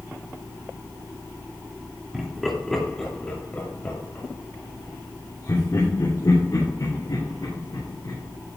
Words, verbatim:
(no speech)